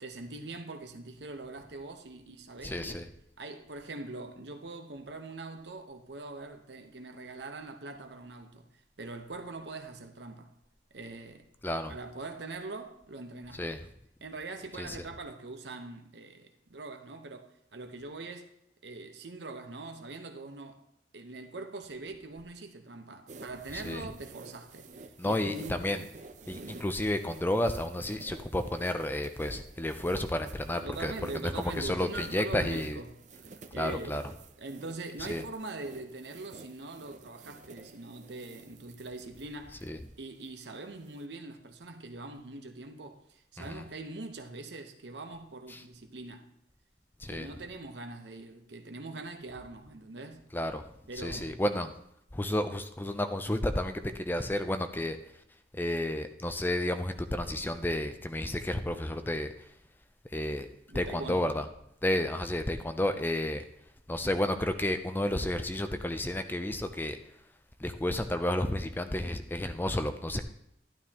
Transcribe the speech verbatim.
te sentís bien porque sentís que lo lograste vos y, y sabés sí, que sí. Hay, por ejemplo, yo puedo comprarme un auto o puedo ver te, que me regalaran la plata para un auto, pero el cuerpo no podés hacer trampa. Eh, claro. Para poder tenerlo, lo entrenás. Sí. En realidad sí pueden sí, hacer sí. trampa los que usan eh, drogas, ¿no? Pero a lo que yo voy es eh, sin drogas, ¿no? Sabiendo que vos no... En el cuerpo se ve que vos no hiciste trampa. Para tenerlo, sí. te forzaste. No, y también... Inclusive con drogas aún así se ocupa poner eh, pues el esfuerzo para entrenar porque, porque no es como que solo te inyectas y claro eh, claro entonces no sí. hay forma de, de tenerlo si no lo trabajaste, si no te tuviste la disciplina sí. y, y sabemos muy bien, las personas que llevamos mucho tiempo sabemos uh-huh. que hay muchas veces que vamos por disciplina sí. no tenemos ganas de ir, que tenemos ganas de quedarnos, ¿entendés? Claro, pero, sí, sí, bueno, justo, justo, justo una consulta también que te quería hacer, bueno que Eh, no sé, digamos en tu transición de que me dijiste que eres profesor de eh, taekwondo, ¿verdad? De, ajá, sí, de taekwondo. Eh, no sé, bueno, creo que uno de los ejercicios de calistenia que he visto que les cuesta tal vez a los principiantes es, es el muscle up. No sé